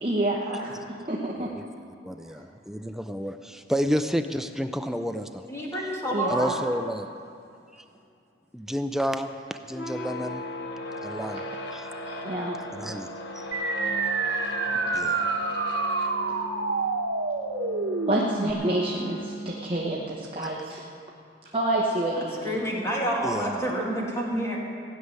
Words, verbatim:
Yeah. But yeah, you drink coconut water. But if you're sick, just drink coconut water and stuff. And Yeah. also like ginger, ginger, lemon, and lime Yeah. and honey. Yeah. What's Snake Nation's decay in disguise? Oh, I see what you mean. Screaming, I almost Yeah. left the room to come here.